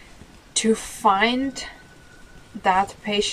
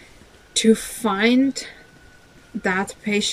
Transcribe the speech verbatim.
to find that patient